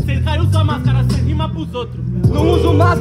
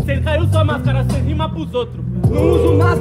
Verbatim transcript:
Cê caiu sua máscara sem rima pros outros. Não uso máscara.